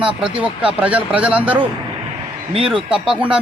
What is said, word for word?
ప్రతి ఒక్క ప్రజలు ప్రజలందరూ మీరు తప్పకుండా